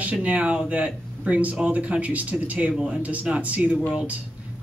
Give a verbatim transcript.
Now that brings all the countries to the table and does not see the world